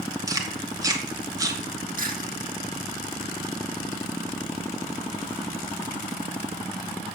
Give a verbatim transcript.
(no speech)